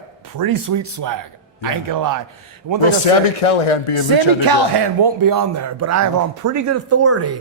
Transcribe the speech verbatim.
pretty sweet swag. Yeah. I ain't gonna lie. One Will Sammy say, Callahan be in Sammy Callahan won't be on there, but I have on pretty good authority